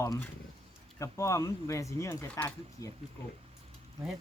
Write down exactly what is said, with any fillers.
ป้อมกระป้อมเวสิเนื่องใส่ตาคือเขียดคือกบ